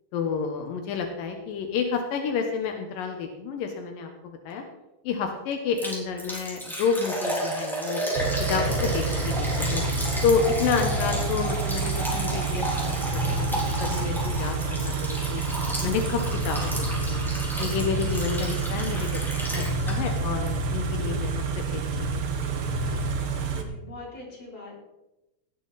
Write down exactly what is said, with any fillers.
तो मुझे लगता है कि एक हफ़्ता ही वैसे मैं अंतराल देती हूँ, जैसा मैंने आपको बताया कि हफ़्ते के अंदर मैं दो घंटे जो है वो किताब उसे देती ही देती हूँ। तो इतना अंतराल तो मतलब मैंने कभी मुझे ये महसूस नहीं हुआ कि कभी मेरे को याद करना पड़े कि मैंने कब किताब देखी थी। तो ये मेरे जीवन का हिस्सा है, मेरे व्यक्तित्व का हिस्सा है और इनके लिए मैं मुझसे प्रेरित हूँ। जी, बहुत ही अच्छी बात